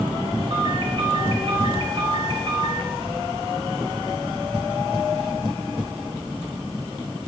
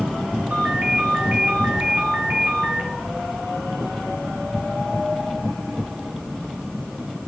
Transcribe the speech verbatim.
(no speech)